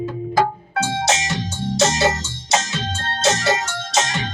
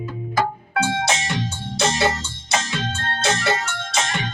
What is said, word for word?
(no speech)